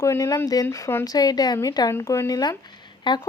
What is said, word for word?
করে নিলাম, দেন ফ্রন্ট সাইডে আমি টার্ন করে নিলাম। এখন